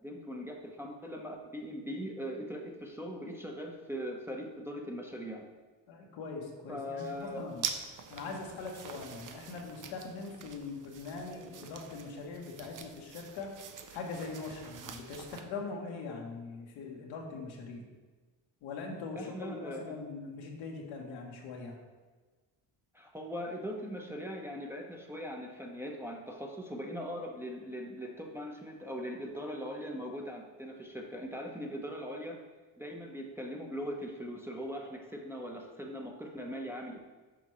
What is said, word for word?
قدمت ونجحت الحمد لله لما بي ام بي اترقيت في الشغل وبقيت شغال في فريق اداره المشاريع. كويس كويس. ف... يعني انا عايز اسالك سؤال، يعني احنا بنستخدم في البرنامج اداره المشاريع بتاعتنا في الشركه حاجه زي نوشن، بتستخدموا ايه يعني في اداره المشاريع؟ ولا انتوا شغل مش ديجيتال يعني شويه؟ هو إدارة المشاريع يعني بعدنا شوية عن الفنيات وعن التخصص وبقينا أقرب للتوب مانجمنت أو للإدارة العليا الموجودة عندنا في الشركة. أنت عارف إن الإدارة العليا دايما بيتكلموا بلغة الفلوس، اللي هو إحنا كسبنا ولا خسرنا، موقفنا المالي عامل إيه.